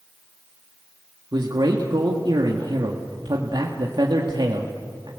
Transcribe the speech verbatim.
whose great gold earring herald tugged back the feathered tail.